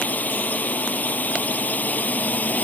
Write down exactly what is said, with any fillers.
(no speech)